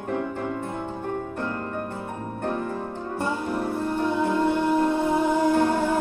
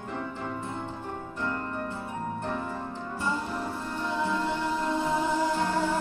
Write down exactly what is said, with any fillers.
(no speech)